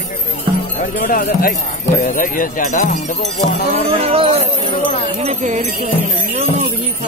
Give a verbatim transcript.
ചേട്ടാ അങ്ങോട്ട് പോകണം.